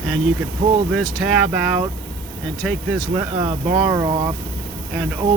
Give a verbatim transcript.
and you could pull this tab out and take this uh, bar off and open